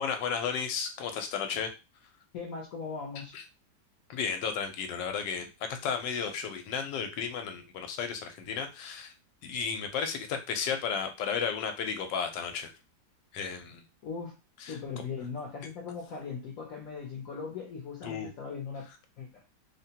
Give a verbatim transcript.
Buenas, buenas, Donis. ¿Cómo estás esta noche? ¿Qué más? ¿Cómo vamos? Bien, todo tranquilo. La verdad que acá está medio lloviznando el clima en Buenos Aires, Argentina, y me parece que está especial para, para ver alguna peli copada esta noche. Eh, Uf, súper co- bien. No, acá sí está como calientico acá en Medellín, Colombia, y justamente uh, estaba viendo una película.